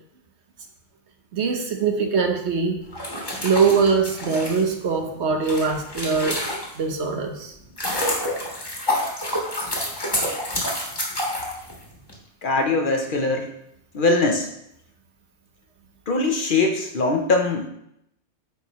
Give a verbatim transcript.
These significantly lowers the risk of cardiovascular disorders. Cardiovascular wellness truly shapes long term